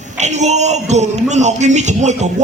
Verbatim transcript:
ไอ้วัวกูรู้น้องไม่มีช่วยกับ